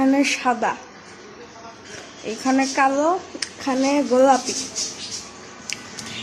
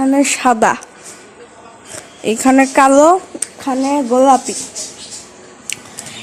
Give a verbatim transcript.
এখানে সাদা, এখানে কালো, এখানে গোলাপি।